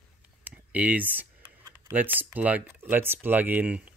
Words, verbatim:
is let's plug let's plug in